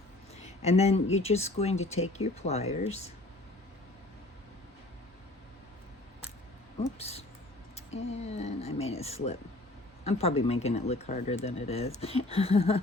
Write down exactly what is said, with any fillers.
And then you're just going to take your pliers, oops, and I made it slip. I'm probably making it look harder than it is.